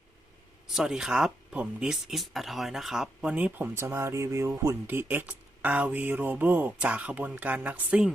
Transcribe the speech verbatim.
สวัสดีครับผม This is a toy นะครับวันนี้ผมจะมารีวิวหุ่น ดี เอ็กซ์ อาร์ วี Robo จากขบวนการนักซิ่ง